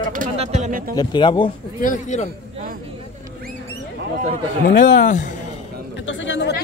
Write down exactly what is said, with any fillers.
Mándate la meta. ¿Le piramos? ¿Ustedes tiran? Moneda. Entonces ya no va a